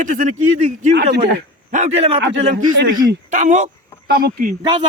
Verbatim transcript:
কি কি কি উঠে হ্যাঁ উঠেলাম আপনি উঠেলাম কি তামুক তামুক কি গাঁজা